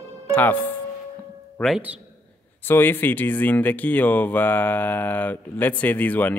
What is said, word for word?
half, right? So if it is in the key of, uh, let's say this one